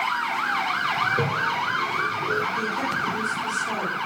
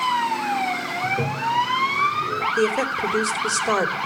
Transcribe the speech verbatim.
The effect produced was stark.